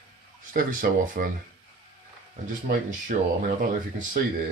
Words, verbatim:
just every so often, and just making sure, I mean I don't know if you can see this,